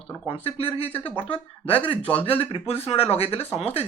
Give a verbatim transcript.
कौन से क्लियर हो चलते बर्तमान दयाकोरी जल्दी जल्दी प्रिपोजिशन गुड़ा लगे समस्त